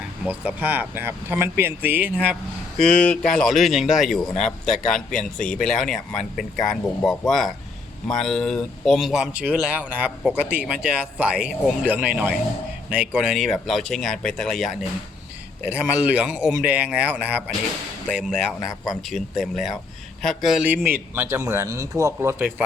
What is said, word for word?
หมดสภาพนะครับถ้ามันเปลี่ยนสีนะครับคือการหล่อลื่นยังได้อยู่นะครับแต่การเปลี่ยนสีไปแล้วเนี่ยมันเป็นการบ่งบอกว่ามันอมความชื้นแล้วนะครับปกติมันจะใสอมเหลืองหน่อยๆในกรณีแบบเราใช้งานไปสักระยะหนึ่งแต่ถ้ามันเหลืองอมแดงแล้วนะครับอันนี้เต็มแล้วนะครับความชื้นเต็มแล้วถ้าเกินลิมิตมันจะเหมือนพวกรถไฟฟ้า